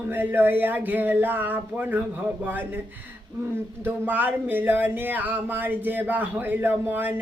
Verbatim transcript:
লইয়া ঘেলা আপন ভবন, তোমার মিলনে আমার যেবা হইল মন।